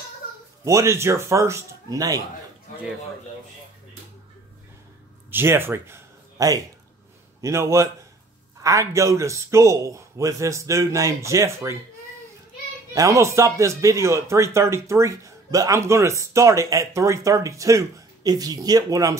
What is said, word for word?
What is your first name? Jeffrey. Jeffrey. Hey, you know what? I go to school with this dude named Jeffrey. And I'm going to stop this video at three thirty-three, but I'm going to start it at three thirty-two if you get what I'm saying.